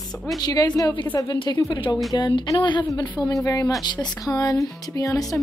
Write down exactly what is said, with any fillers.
which you guys know because I've been taking footage all weekend. I know I haven't been filming very much this con, to be honest. I'm